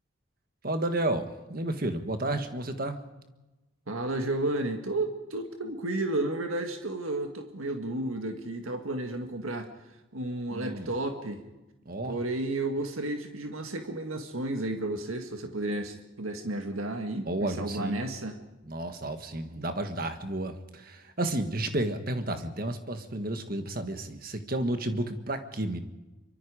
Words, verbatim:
Fala, Daniel. E aí, meu filho? Boa tarde, como você tá? Fala, Giovanni. Tô, tô tranquilo. Na verdade, tô, eu tô com meio dúvida aqui. Tava planejando comprar um Hum, laptop, ó, porém eu gostaria de pedir umas recomendações aí para você, se você pudesse, pudesse me ajudar aí, me ou ajudo salvar sim. nessa. Nossa, óbvio, sim. Dá pra ajudar, de boa. Assim, deixa eu te pegar, perguntar, assim, tem umas, umas primeiras coisas pra saber, assim. Você quer um notebook pra quê, menino?